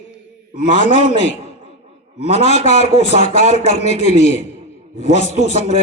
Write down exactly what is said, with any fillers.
मानव ने मनाकार को साकार करने के लिए वस्तु संग्रह